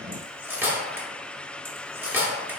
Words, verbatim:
(no speech)